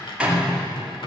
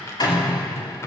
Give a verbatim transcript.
(no speech)